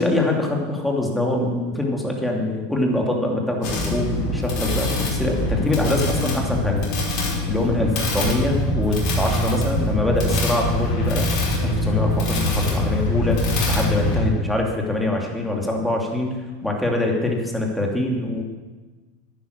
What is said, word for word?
اي حاجه خارجه خالص ده هو فيلم وثائقي، يعني كل اللقطات بقى متاخده في الحروب، شرح بقى تفسير ترتيب الاحداث اصلا احسن حاجه، اللي هو من ألف وتسعمية وعشرة مثلا لما بدا الصراع الكردي بقى ألف وتسعمية وأربعتاشر الحرب العالميه الاولى لحد ما انتهت مش عارف في تمنية وعشرين ولا سنه أربعة وعشرين، وبعد كده بدا التاني في سنه تلاتين و...